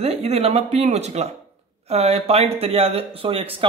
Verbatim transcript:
இது இது நம்ம p ன்னு வச்சுக்கலாம் பாயிண்ட் தெரியாது சோ x